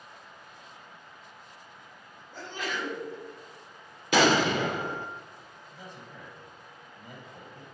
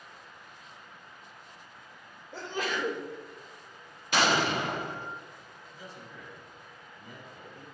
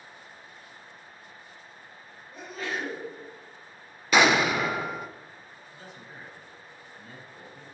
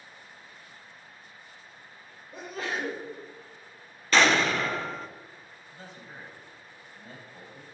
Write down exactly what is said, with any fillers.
It doesn't hurt. And then pull.